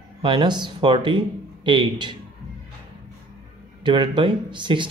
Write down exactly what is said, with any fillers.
minus forty-eight divided by sixty.